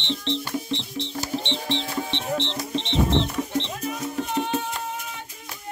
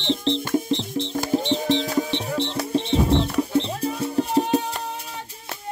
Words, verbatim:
(no speech)